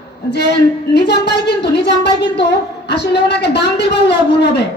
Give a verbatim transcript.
যে নিজাম ভাই কিন্তু নিজাম ভাই কিন্তু আসলে ওনাকে দাম দিবার ভুল হবে।